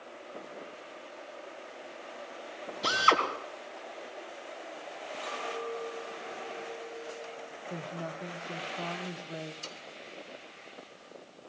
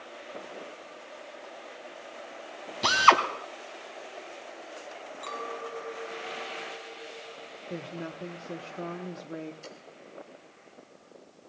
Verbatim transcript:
There's nothing so strong as rape.